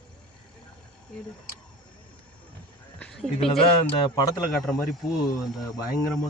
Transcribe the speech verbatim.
இதுல தான் அந்த படத்துல காட்டுற மாதிரி பூ அந்த பயங்கரமா